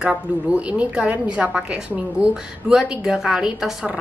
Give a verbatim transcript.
scrub dulu. Ini kalian bisa pakai seminggu dua tiga kali terserah.